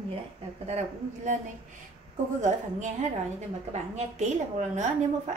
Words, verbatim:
Vậy đấy, người ta đọc cũng lên đi. Cô có gửi phần nghe hết rồi, nhưng mà các bạn nghe kỹ lại một lần nữa. Nếu mà